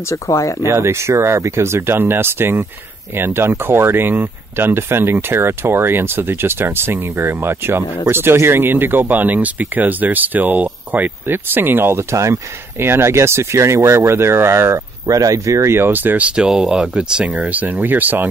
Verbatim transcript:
Are quiet now. Yeah, they sure are, because they're done nesting and done courting, done defending territory, and so they just aren't singing very much. Um, yeah, we're still hearing indigo bunnings because they're still quite they're singing all the time. And I guess if you're anywhere where there are red-eyed vireos, they're still uh, good singers, and we hear songs